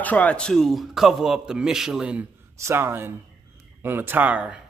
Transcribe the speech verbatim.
I tried to cover up the Michelin sign on the tire